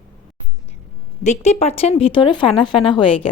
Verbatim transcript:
দেখতেই পাচ্ছেন ভিতরে ফেনা ফেনা হয়ে গেছে।